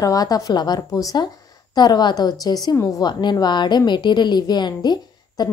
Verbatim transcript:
తర్వాత ఫ్లవర్ పూస, తర్వాత వచ్చేసి మువ్వ. నేను వాడే మెటీరియల్ ఇవే అండి.